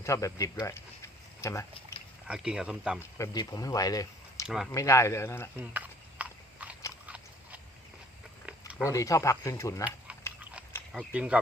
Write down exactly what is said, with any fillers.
ชอบแบบดิบด้วยใช่ไหมหากินกับส้มตำแบบดิบผมไม่ไหวเลยใช่ไหมไม่ได้เลยนั่นแหละปกติชอบผักฉุนๆนะเอากินกับ